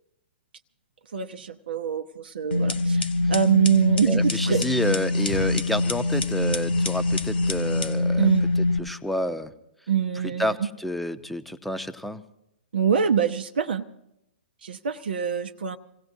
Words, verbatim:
Faut réfléchir, faut faut se voilà. Hem, du coup, tu pré Réfléchis-y, heu et heu et garde-le en tête, heu, tu auras peut-être, heu, Mmh. peut-être le choix, heu, plus tard, tu Mmh. te tu tu t'en achèteras un? Ouais, bah, j'espère, hein. J'espère que je pourrai